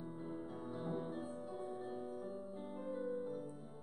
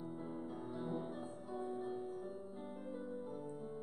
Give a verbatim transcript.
(no speech)